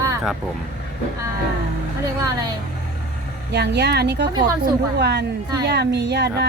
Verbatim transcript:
ครับผมเขาเรียกว่าอะไรอย่างย่านี่ก็ขอบคุณทุกวันที่ย่ามีย่าได้